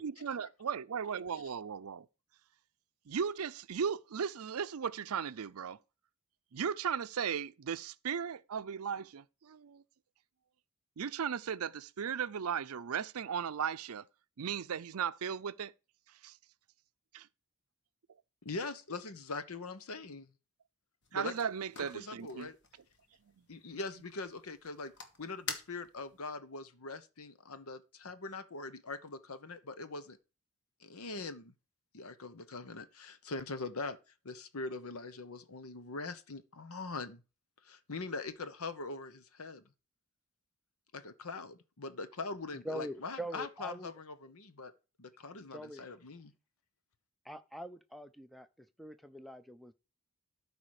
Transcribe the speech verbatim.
You trying to wait, wait, wait, whoa, whoa, whoa, whoa. You just you listen. This is what you're trying to do, bro. You're trying to say the spirit of Elijah. You're trying to say that the spirit of Elijah resting on Elisha means that he's not filled with it? Yes, that's exactly what I'm saying. How but does like, that make that distinction? Right? Yes, because, okay, because like we know that the spirit of God was resting on the tabernacle or the Ark of the Covenant, but it wasn't in the Ark of the Covenant. So in terms of that, the spirit of Elijah was only resting on, meaning that it could hover over his head like a cloud, but the cloud wouldn't. Joey, like I have, I have cloud would, hovering over me, but the cloud is not Joey, inside of me. I, I would argue that the spirit of Elijah was